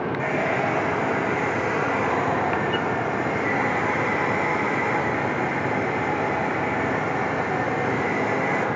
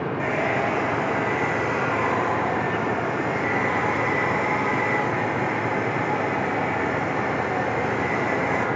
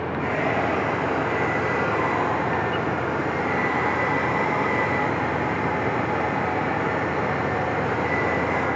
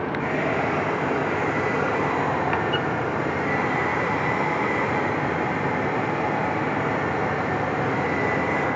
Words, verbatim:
(no speech)